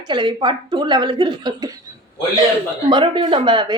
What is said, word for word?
கிளவி part two லெவலுக்கு இருப்பாங்க. மறுபடியும் நம்ம